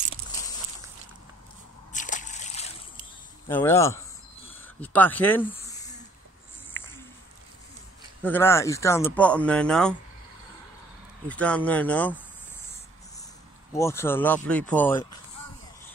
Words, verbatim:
There we are. He's back in. Look at that, he's down the bottom there now. He's down there now. What a lovely pipe.